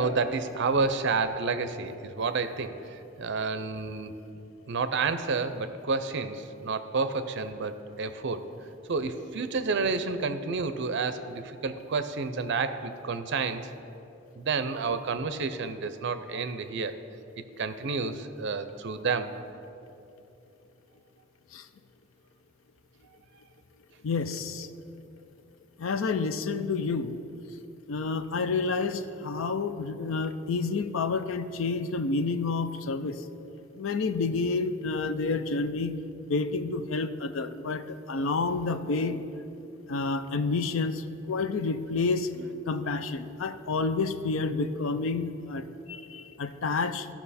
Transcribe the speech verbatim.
So that is our shared legacy, is what I think. And not answer, but questions, not perfection, but effort. So if future generation continue to ask difficult questions and act with conscience, then our conversation does not end here. It continues uh, through them. Yes, as I listened to you, uh, I realized how uh, easily power can change the meaning of service. Many began uh, their journey waiting to help others, but along the way, uh, ambitions quietly replace compassion. I always feared becoming uh, attached